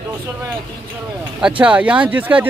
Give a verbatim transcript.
दो सौ रुपये तीन सौ रुपये। अच्छा, यहाँ जिसका